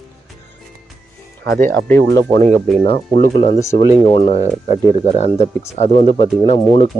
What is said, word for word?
அதே அப்படியே உள்ளே போனீங்க அப்படின்னா உள்ளுக்குள்ளே வந்து சிவலிங்கம் ஒன்று கட்டியிருக்காரு. அந்த பிக்ஸ் அது வந்து பார்த்திங்கன்னா மூணுக்கு